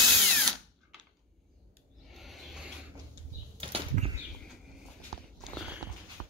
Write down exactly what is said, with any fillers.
(no speech)